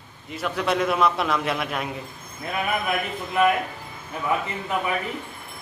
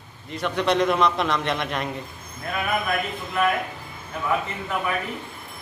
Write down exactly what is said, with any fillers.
जी, सबसे पहले तो हम आपका नाम जानना चाहेंगे। मेरा नाम राजीव शुक्ला है। मैं भारतीय जनता पार्टी